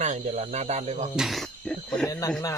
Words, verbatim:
นั่งเดี๋ยวละหน้าด้านเลยป่ะคนนี้นั่งหน้า